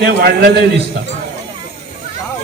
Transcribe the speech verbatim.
ते वाढलेले दिसतात.